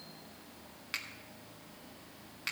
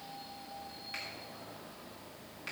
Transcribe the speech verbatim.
(no speech)